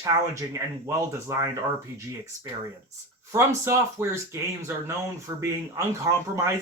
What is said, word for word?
challenging, and well-designed R P G experience. From Software's games are known for being uncompromising